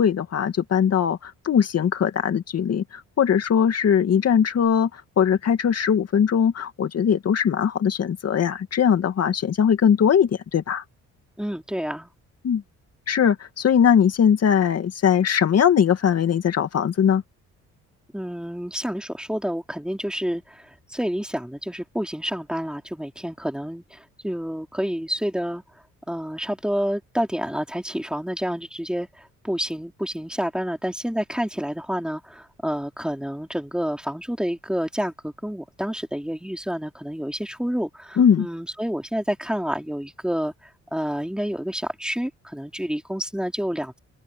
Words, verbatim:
会的话，就搬到步行可达的距离，或者说是一站车，或者开车十五分钟，我觉得也都是蛮好的选择呀。这样的话选项会更多一点，对吧？嗯，对呀。嗯，是，所以那你现在在什么样的一个范围内在找房子呢？嗯，像你所说的，我肯定就是最理想的就是步行上班啦，就每天可能就可以睡得呃差不多到点了才起床，那这样就直接步行步行下班了。但现在看起来的话呢，呃，可能整个房租的一个价格跟我当时的一个预算呢，可能有一些出入。嗯。嗯，所以我现在在看啊，有一个呃，应该有一个小区，可能距离公司呢就两